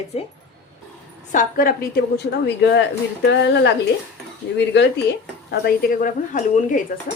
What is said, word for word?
साखर आपली इथे बघू शकता विरघळ विरतळायला लागली, विरघळतीये. आता इथे काय करू आपण हलवून घ्यायचं असं.